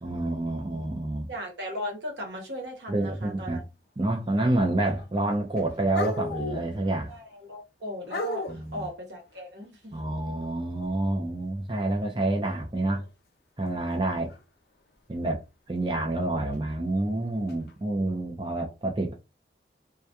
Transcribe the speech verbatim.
อ๋อ อยาก แต่รอนก็กลับมาช่วยได้ทันนะคเดินใช่ะไหมครับตอนนั้น เนาะตอนนั้นเหมือนแบบรอนโกรธไปแล้วหรือเปล่าหรืออะไรสักอย่างใช่รอนโกรธแล้วก็อืออกไปมจากแก๊ง อ๋อใช่แล้วก็ใช้ดาบนี่เนาะทำลายได้เป็นแบบเป็นยานก็ลอยออกมาอืมอืมพอแบบพอติด